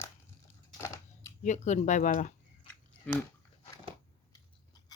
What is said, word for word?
เยอะเกินไปป่ะอืม